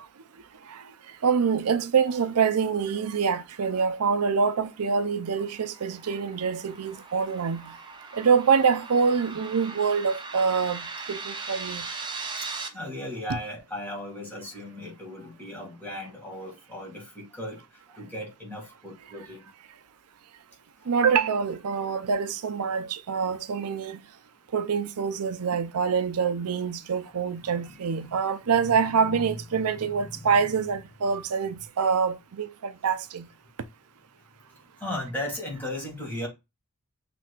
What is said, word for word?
Um, it's been surprisingly easy actually. I found a lot of really delicious vegetarian recipes online. It opened a whole new world of uh, cooking for me. Uh, really, I, I always assumed it would be a brand or, or difficult to get enough pro- protein. Not at all. Uh, there is so much, uh, so many protein sources like uh, lentil, beans, tofu, tempeh. Uh, plus, I have been experimenting with spices and herbs, and it's uh, been fantastic. Huh, that's encouraging to hear.